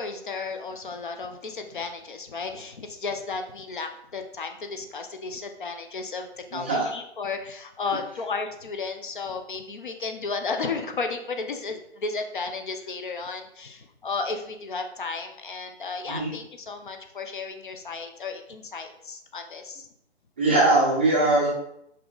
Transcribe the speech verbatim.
course, there are also a lot of disadvantages, right? It's just that we lack the time to discuss the disadvantages of technology Yeah. for uh, to our students. So maybe we can do another recording for the dis- disadvantages later on, uh, if we do have time. And uh, yeah, thank you so much for sharing your sides or insights on this. Yeah, we are